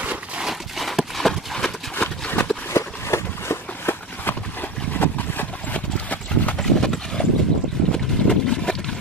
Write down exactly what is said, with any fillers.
(no speech)